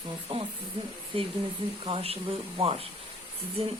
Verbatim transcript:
ama sizin sevginizin karşılığı var. Sizin